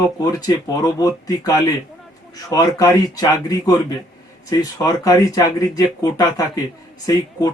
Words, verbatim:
করছে পরবর্তীকালে সরকারি চাকরি করবে, সেই সরকারি চাকরির যে কোটা থাকে সেই কোটা